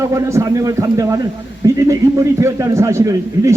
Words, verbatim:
하는 사명을 감당하는 믿음의 인물이 되었다는 사실을 믿으시기